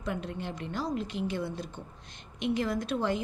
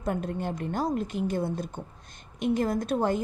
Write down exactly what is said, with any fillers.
பண்ணுறீங்க அப்படின்னா உங்களுக்கு இங்கே வந்திருக்கும். இங்கே வந்துட்டு y